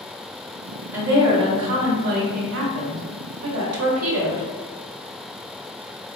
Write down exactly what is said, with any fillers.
And there, the common funny thing happened. I got torpedoed.